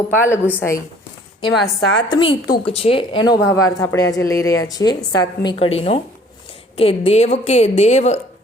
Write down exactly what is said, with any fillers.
ગોપાલ ગુસાઈ એમાં સાતમી તુક છે એનો ભાવાર્થ આપણે આજે લઈ રહ્યા છીએ સાતમી કડીનો કે દેવ કે દેવ